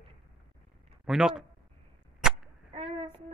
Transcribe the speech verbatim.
Oynak.